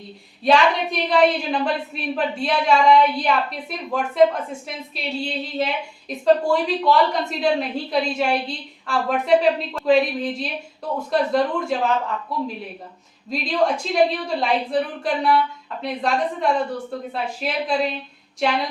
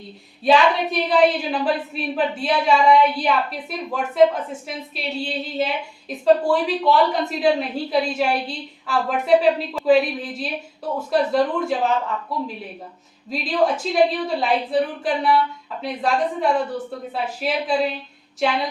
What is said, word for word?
याद रखिएगा ये जो नंबर स्क्रीन पर दिया जा रहा है ये आपके सिर्फ व्हाट्सएप असिस्टेंस के लिए ही है, इस पर कोई भी कॉल कंसीडर नहीं करी जाएगी। आप व्हाट्सएप पे अपनी क्वेरी भेजिए तो उसका जरूर जवाब आपको मिलेगा। वीडियो अच्छी लगी हो तो लाइक जरूर करना, अपने ज्यादा से ज्यादा दोस्तों के साथ शेयर करें। चैनल